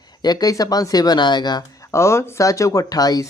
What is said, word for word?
इक्कीस अपन सेवन आएगा और सात चौक अट्ठाईस,